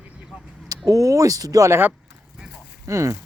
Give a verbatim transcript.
อุ้ยสุดยอดเลยครับอืม